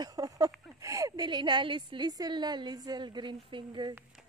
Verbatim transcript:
Dili na, lis lisel na, lisel green finger.